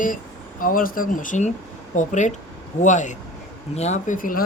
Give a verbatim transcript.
Hours तक machine operate हुआ है। यहाँ पे फिलहाल